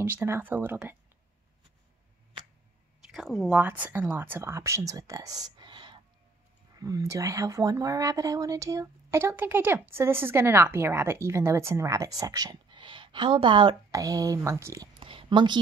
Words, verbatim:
change the mouth a little bit. You've got lots and lots of options with this. Do I have one more rabbit I want to do? I don't think I do. So this is going to not be a rabbit, even though it's in the rabbit section. How about a monkey? Monkey